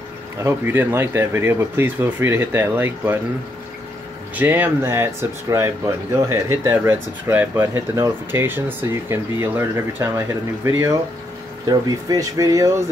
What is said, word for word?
I hope you didn't like that video, but please feel free to hit that like button. Jam that subscribe button. Go ahead, hit that red subscribe button. Hit the notifications so you can be alerted every time I hit a new video. There will be fish videos.